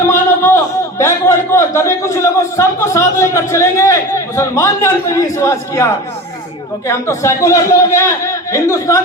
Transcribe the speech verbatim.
मुसलमानों को, बैकवर्ड को, दबे कुछ लोगों सबको साथ लेकर चलेंगे। मुसलमान ने भी विश्वास किया क्योंकि हम तो सेकुलर लोग हैं। हिंदुस्तान